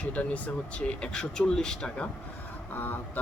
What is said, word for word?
সেটা নিচে হচ্ছে একশো চল্লিশ টাকা।